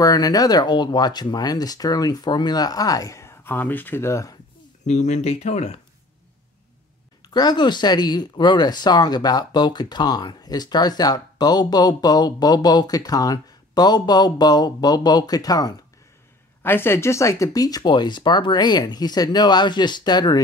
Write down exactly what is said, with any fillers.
Wearing another old watch of mine, the Sterling Formula I, homage to the Newman Daytona. Grego said he wrote a song about Bo-Katan. It starts out, Bo, Bo, Bo, Bo, Bo-Katan, Bo, Bo, Bo, Bo, Bo-Katan. I said, just like the Beach Boys, Barbara Ann. He said, no, I was just stuttering.